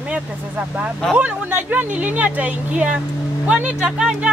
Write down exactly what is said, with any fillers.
Mimi pesa za baba. Unajua ni lini ataingia? Kwani takanja